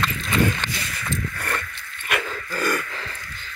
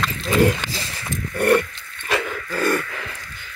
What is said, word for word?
(no speech)